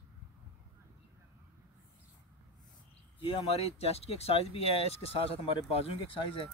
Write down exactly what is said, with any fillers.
ये हमारी चेस्ट की एक्सरसाइज भी है, इसके साथ साथ हमारे बाजू की एक्सरसाइज है।